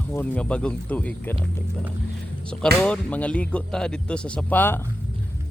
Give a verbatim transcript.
Hon nga bagong tuig karating ta. So karon mga ligo ta dito sa sapa.